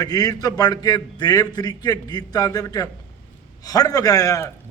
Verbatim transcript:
ਗੀਤ ਬਣ ਕੇ ਦੇਵ ਤਰੀਕੇ ਗੀਤਾਂ ਦੇ ਵਿੱਚ ਹੜ ਵਗਾਇਆ।